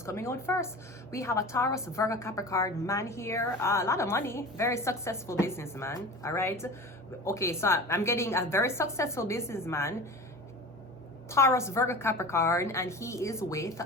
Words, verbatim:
Coming out first, we have a Taurus, Virgo, Capricorn man here. Uh, a lot of money, very successful businessman. All right. Okay, so I'm getting a very successful businessman, Taurus, Virgo, Capricorn, and he is with